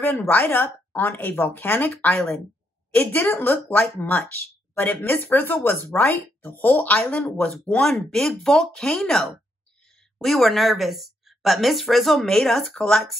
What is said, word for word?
driven right up on a volcanic island. It didn't look like much, but if Miss Frizzle was right, the whole island was one big volcano. We were nervous, but Miss Frizzle made us collect